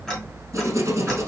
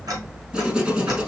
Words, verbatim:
(no speech)